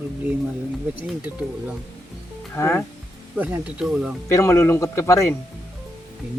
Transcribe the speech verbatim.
Problema lang. Basta yung totoo lang. Ha? Basta yung totoo lang. Pero malulungkot ka pa rin.